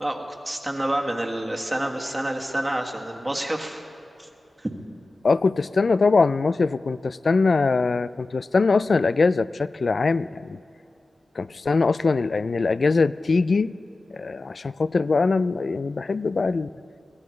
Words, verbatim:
اه كنت تستنى بقى من السنة من السنة للسنة عشان المصيف. اه كنت استنى طبعا المصيف، وكنت استنى كنت بستنى اصلا الاجازه بشكل عام يعني. كنت بستنى اصلا ال- ان الاجازه تيجي، آه، عشان خاطر بقى انا م- يعني بحب بقى